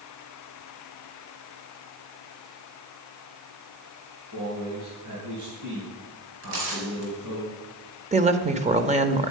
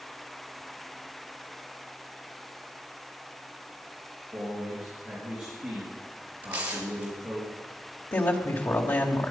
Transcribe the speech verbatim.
Follows at his feet after the little coat. They left me for a landmark.